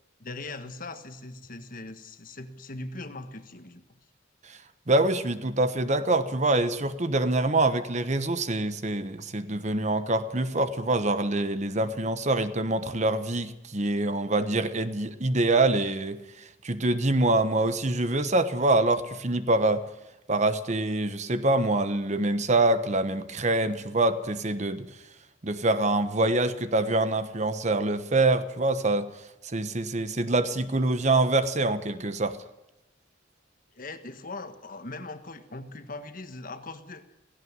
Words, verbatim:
Derrière ça, c'est c'est- c'est- c'est- c'est- c'est du pur marketing, je pense. Ben oui, je suis tout à fait d'accord, tu vois, et surtout dernièrement avec les réseaux, c'est, c'est, c'est devenu encore plus fort, tu vois, genre les, les influenceurs, ils te montrent leur vie qui est, on va dire, idi- idéale et tu te dis, moi, moi aussi je veux ça, tu vois, alors tu finis par, euh, par acheter, je sais pas moi, le même sac, la même crème, tu vois, tu essaies de, de de faire un voyage que tu as vu un influenceur le faire, tu vois, ça, c'est, c'est, c'est, c'est de la psychologie inversée en quelque sorte. Et des fois, même on, cu- on culpabilise à cause d'eux.